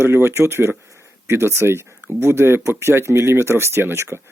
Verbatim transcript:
Сверлювати отвір під оцей буде по п'ять міліметрів стіночка.